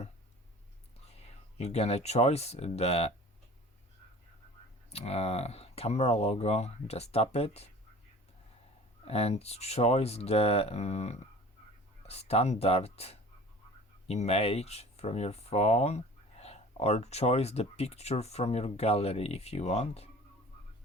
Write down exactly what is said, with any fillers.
you're gonna choose the uh, camera logo, just tap it and choose the um, standard image from your phone, or choose the picture from your gallery if you want.